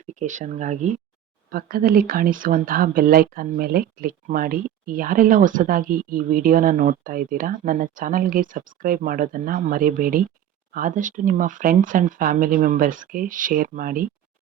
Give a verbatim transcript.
ನೋಟಿಫಿಕೇಷನ್ಗಾಗಿ ಪಕ್ಕದಲ್ಲಿ ಕಾಣಿಸುವಂತಹ bell icon ಮೇಲೆ click ಮಾಡಿ. ಯಾರೆಲ್ಲ ಹೊಸದಾಗಿ ಈ ವಿಡಿಯೋನ ನೋಡ್ತಾ ಇದ್ದೀರಾ ನನ್ನ ಚಾನಲ್ಗೆ ಸಬ್ಸ್ಕ್ರೈಬ್ ಮಾಡೋದನ್ನು ಮರಿಬೇಡಿ. ಆದಷ್ಟು ನಿಮ್ಮ ಫ್ರೆಂಡ್ಸ್ ಆ್ಯಂಡ್ ಫ್ಯಾಮಿಲಿ ಮೆಂಬರ್ಸ್ಗೆ ಶೇರ್ ಮಾಡಿ.